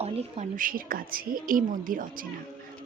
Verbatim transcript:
অনেক মানুষের কাছে এই মন্দির অচেনা।